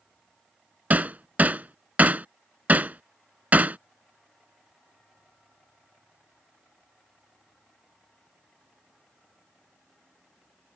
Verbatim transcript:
(no speech)